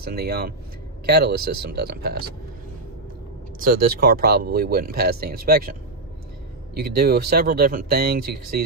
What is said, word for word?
and the um, catalyst system doesn't pass. So this car probably wouldn't pass the inspection. You could do several different things. You can see